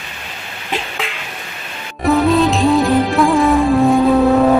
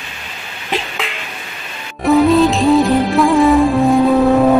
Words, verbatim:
তুমি ঘিরে